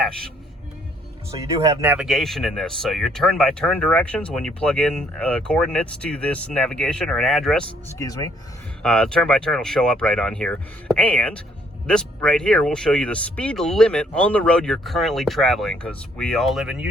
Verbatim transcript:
So you do have navigation in this. So your turn-by-turn directions when you plug in uh, coordinates to this navigation, or an address, excuse me, uh, turn-by-turn will show up right on here. And this right here will show you the speed limit on the road you're currently traveling, because we all live in Utah.